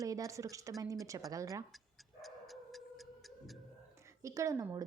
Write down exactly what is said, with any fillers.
లేదా సురక్షితమైంది మీరు చెప్పగలరా? ఇక్కడ ఉన్న మూడు